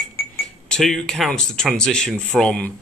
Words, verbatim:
To counter the transition from